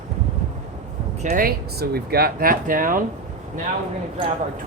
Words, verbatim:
Okay, so we've got that down. Now we're going to grab our